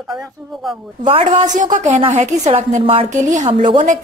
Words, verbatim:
ward वासियों का कहना है कि सड़क निर्माण के लिए हम लोगों ने